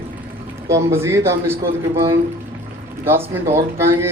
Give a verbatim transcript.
तो हम मज़ीद हम इसको तकरीबन दस मिनट और पकाएंगे।